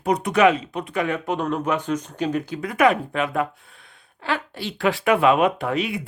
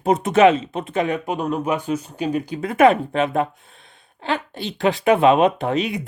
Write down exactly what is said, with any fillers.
Portugalii. Portugalia podobno była sojusznikiem Wielkiej Brytanii, prawda? A, i kosztowało to ich